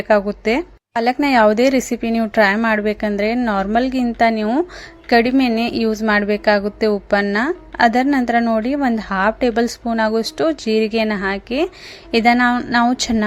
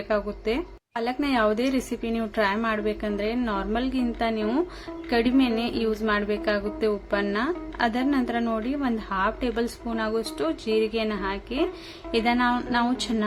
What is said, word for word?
ಬೇಕಾಗುತ್ತೆ. ಪಾಲಕ್ನ ಯಾವುದೇ ರೆಸಿಪಿ ನೀವು ಟ್ರೈ ಮಾಡಬೇಕಂದ್ರೆ ನಾರ್ಮಲ್ಗಿಂತ ನೀವು ಕಡಿಮೆನೇ ಯೂಸ್ ಮಾಡಬೇಕಾಗುತ್ತೆ ಉಪ್ಪನ್ನು. ಅದರ ನಂತರ ನೋಡಿ ಒಂದು ಹಾಫ್ ಟೇಬಲ್ ಸ್ಪೂನ್ ಆಗೋಷ್ಟು ಜೀರಿಗೆನ ಹಾಕಿ ಇದನ್ನು ನಾವು ಚೆನ್ನಾಗಿ